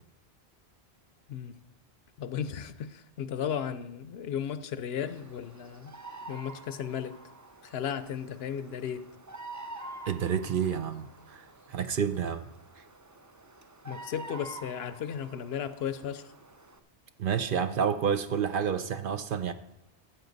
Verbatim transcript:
مم. طب انت انت طبعا يوم ماتش الريال ولا يوم ماتش كاس الملك خلعت انت فاهم اتداريت. اتداريت ليه يا عم؟ احنا كسبنا يا عم. ما كسبته بس على فكرة احنا كنا بنلعب كويس فشخ. ماشي يا عم، بتلعبوا كويس كل حاجة، بس احنا اصلا يعني